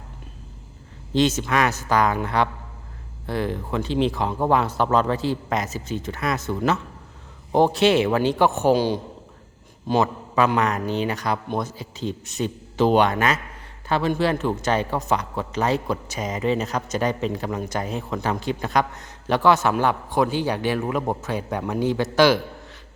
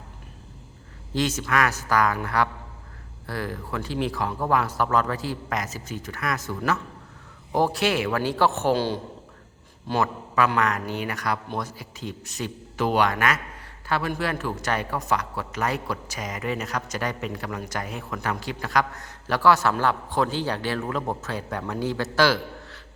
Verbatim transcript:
ยี่สิบห้าสตางค์นะครับเออคนที่มีของก็วาง stop loss ไว้ที่ แปดสิบสี่จุดห้าศูนย์ เนาะโอเควันนี้ก็คงหมดประมาณนี้นะครับ most active สิบตัวนะถ้าเพื่อนๆถูกใจก็ฝากกดไลค์กดแชร์ด้วยนะครับจะได้เป็นกำลังใจให้คนทำคลิปนะครับแล้วก็สำหรับคนที่อยากเรียนรู้ระบบเทรดแบบ Money Better